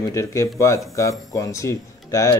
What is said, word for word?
metre के बाद कब कौन सी टायर